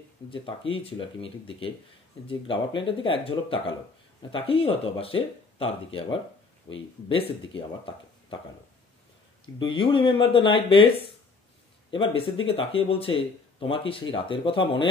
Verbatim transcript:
যে তাকিয়েই ছিল আর কি মেয়েটির দিকে, যে গ্রাবার প্লেনটার দিকে এক ঝলক তাকালো, তাকিয়েই হয়তো আবার সে তার দিকে আবার ওই বেসের দিকে আবার তাকালো। Do you remember the night base? এবার বেসের দিকে তাকিয়ে বলছে, তোমার কি সেই রাতের কথা মনে